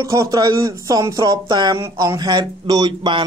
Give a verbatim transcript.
khâu trời xóm sọp tam on hạt đôi bàn